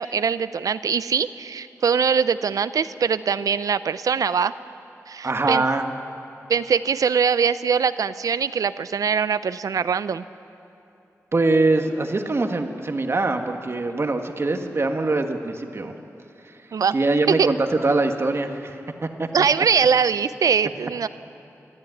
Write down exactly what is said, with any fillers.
era el detonante. Y sí, fue uno de los detonantes, pero también la persona, ¿va? Ajá. Pensé que solo había sido la canción y que la persona era una persona random. Pues así es como se, se mira, porque, bueno, si quieres, veámoslo desde el principio. Va. Y ya, ya me contaste toda la historia. Ay, pero ya la viste. No.